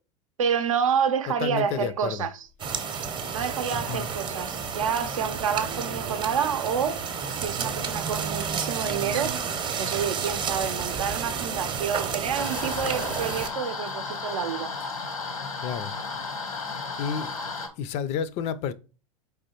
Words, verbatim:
pero no dejaría de Totalmente de hacer acuerdo. cosas. No dejaría de hacer cosas, ya sea un trabajo, media jornada o si es una persona con muchísimo dinero, pues oye, quién sabe, montar una fundación, tener algún tipo de proyecto de propósito en la vida. Claro. Y, y saldrías con una per-